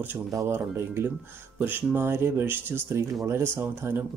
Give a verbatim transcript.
കുറച്ച് ഉണ്ടാവാറുണ്ട്. എങ്കിലും പുരുഷന്മാരെ അപേക്ഷിച്ച് സ്ത്രീകൾ വളരെ സാവധാനം